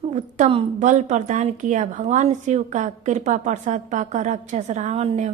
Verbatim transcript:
उत्तम बल प्रदान किया। भगवान शिव का कृपा प्रसाद पाकर राक्षस रावण ने